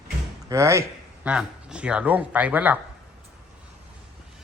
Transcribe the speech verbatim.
เฮ้ยนั่นเสียลงไปเบิดแล้ว